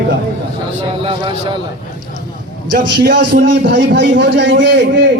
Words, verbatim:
माशाल्लाह माशाल्लाह। जब शिया सुन्नी भाई भाई हो जाएंगे